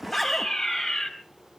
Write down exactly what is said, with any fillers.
(no speech)